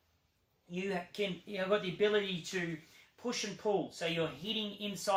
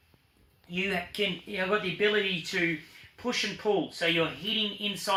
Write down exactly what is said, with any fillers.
you can, you've got the ability to push and pull. So you're hitting inside